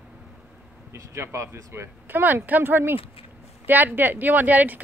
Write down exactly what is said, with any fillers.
You should jump off this way. Come on, come toward me. Dad, Dad, do you want Daddy to come?